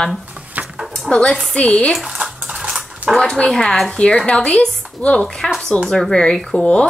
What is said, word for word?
But let's see what we have here. Now these little capsules are very cool.